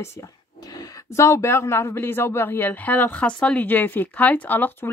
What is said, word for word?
سبيسيال. زوبر نعرف بلي زوبر هي الحالة الخاصة اللي جاية في كايت، الوغ